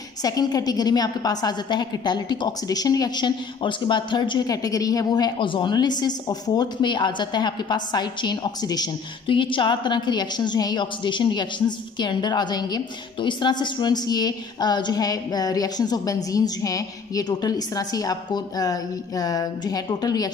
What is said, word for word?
Second category में आपके पास आ जाता है कैटालिटिक ऑक्सीडेशन रिएक्शन, और उसके बाद थर्ड जो कैटेगरी है वो है ओजोनोलिसिस, और फोर्थ में आ जाता है आपके पास साइड चेन ऑक्सीडेशन। तो ये चार तरह के रिएक्शंस जो हैं ये ऑक्सीडेशन रिएक्शंस के अंडर आ जाएंगे। तो इस तरह से स्टूडेंट्स ये जो है रिएक्शंस ऑफ बेंजीन जो हैं ये टोटल इस तरह से आपको जो है टोटल रिएक्शन